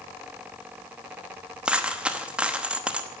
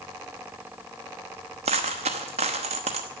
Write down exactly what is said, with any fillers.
(no speech)